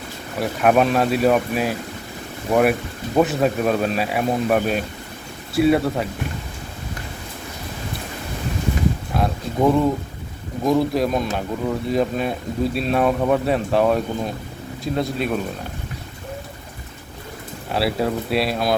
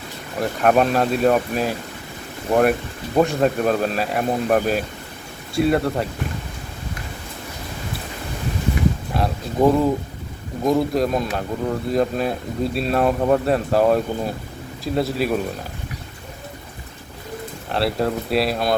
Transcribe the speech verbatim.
ওকে খাবার না দিলেও আপনি ঘরে বসে থাকতে পারবেন না, এমনভাবে চিল্লাতে থাকবে। আর গরু গরু তো এমন না, গরুর যদি আপনি দুই দিন নাও খাবার দেন তাও কোনো চিল্লাচিল্লি করবে না। আর এটার প্রতি আমার